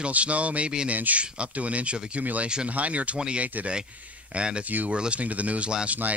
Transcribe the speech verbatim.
Snow, maybe an inch, up to an inch of accumulation. High near twenty-eight today. And if you were listening to the news last night,